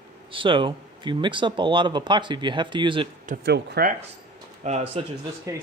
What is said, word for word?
So if you mix up a lot of epoxy, if you have to use it to fill cracks, uh, such as this case